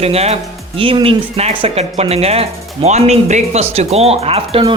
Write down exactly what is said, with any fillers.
Evening ஸ்நாக்ஸை cut பண்ணுங்கள். Morning பிரேக்ஃபாஸ்ட்டுக்கும் afternoon